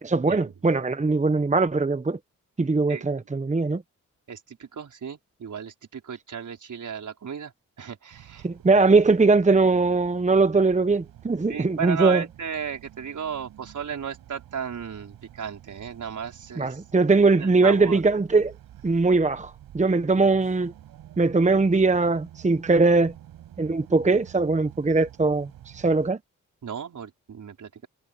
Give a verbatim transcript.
Eso es bueno. Bueno, que no es ni bueno ni malo, pero que es bue- típico de Sí, vuestra gastronomía, ¿no? es típico, sí. Igual es típico echarle chile a la comida. Sí. Mira, a mí es que el picante no, no lo tolero bien. Sí, bueno, no, Entonces, este que te digo, pozole no está tan picante, ¿eh? Nada más vale. es Yo tengo el el nivel de sabor. picante muy bajo. Yo me tomo un, me tomé un día sin querer en un poké, ¿sabes? Bueno, un poké de estos, si sabes lo que es. No, ahori me platicas.